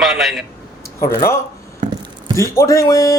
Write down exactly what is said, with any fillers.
မှန်နိုင်တယ်ဟုတ်တယ်နော်ဒီအိုထိန်ဝင်